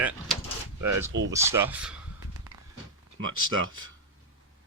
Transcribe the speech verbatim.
There's all the stuff. Much stuff.